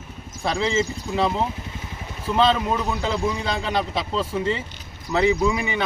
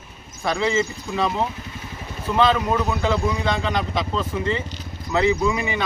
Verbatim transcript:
Survey చేయించుకున్నాము. సుమారు మూడు గుంటల భూమి దాకా నాకు తక్కువ వస్తుంది. మరి భూమిని